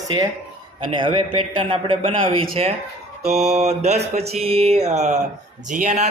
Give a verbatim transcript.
છે અને હવે પેટર્ન આપણે બનાવવી છે. તો દસ પછી જીયાના